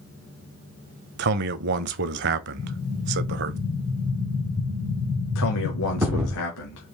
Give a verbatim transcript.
"Tell me at once what has happened," said the hurt. "Tell me at once what has happened."